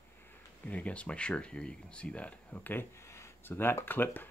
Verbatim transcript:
against my shirt here, you can see that. Okay, so that clip